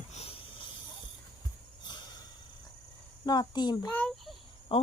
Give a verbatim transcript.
Nọ tìm.